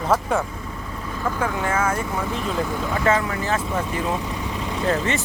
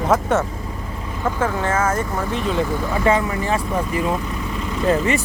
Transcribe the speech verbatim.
સત્તર સત્તર ને આ એક મણ બીજું લખેલું અઢાર મણની આસપાસ જીરું એ વીસ